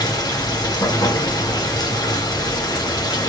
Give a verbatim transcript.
(no speech)